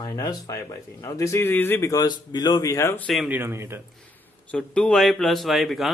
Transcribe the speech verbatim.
minus five by three. Now this is easy because below we have same denominator. So two y plus y becomes